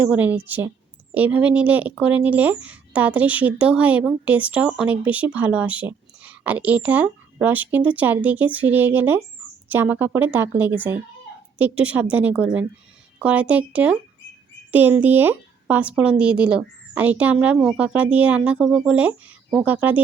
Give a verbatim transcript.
করে নিচ্ছে। এইভাবে নিলে করে নিলে তাড়াতাড়ি সিদ্ধ হয় এবং টেস্টটাও অনেক বেশি ভালো আসে। আর এটার রস কিন্তু চারিদিকে ছিটিয়ে গেলে জামা কাপড়ে দাগ লেগে যায়, তো একটু সাবধানে করবেন। কড়াইতে একটা তেল দিয়ে পাঁচফোড়ন দিয়ে দিল। আর এটা আমরা মৌ কাঁকড়া দিয়ে রান্না করব বলে মৌ কাঁকড়া দিয়ে